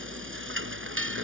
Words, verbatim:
(no speech)